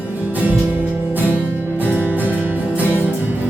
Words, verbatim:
(no speech)